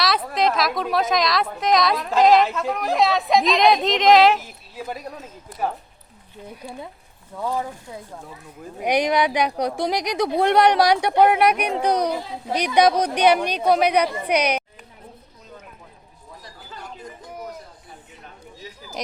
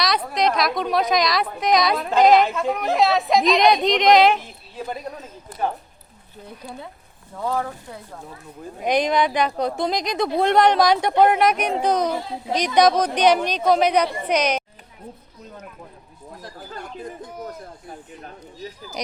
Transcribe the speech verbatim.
আস্তে ঠাকুর মশাই আস্তে আস্তে ধীরে ধীরে এইবার দেখো তুমি কিন্তু ভুলভাল মানতে পারো না কিন্তু বিদ্যা বুদ্ধি এমনি কমে যাচ্ছে।